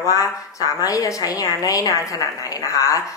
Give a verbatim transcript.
ว่าสามารถที่จะใช้งานได้นานขนาดไหนนะคะ